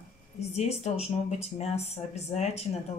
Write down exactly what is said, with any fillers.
Здесь должно быть мясо, обязательно должно